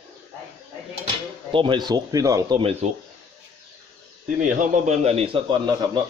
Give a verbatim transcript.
ต้มให้สุกพี่น้องต้มให้สุกที่นี่เข้ามาเบิ่งอันนี้ซะก่อนนะครับเนาะ